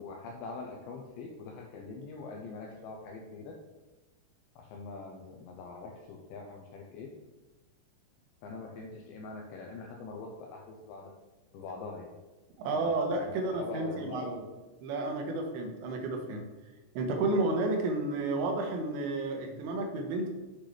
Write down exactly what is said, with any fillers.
وحد عمل اكونت فيك ودخل كلمني وقال لي مالكش دعوه بحاجات زي ده عشان ما ما ازعلكش وبتاع ومش عارف ايه. فانا ما فهمتش ايه معنى الكلام لحد ما ربطت الاحداث ببعضها ببعضها يعني. اه لا كده انا فهمت يا معلم. لا انا كده فهمت انا كده فهمت انت كل ما هنالك ان واضح ان اهتمامك بالبنت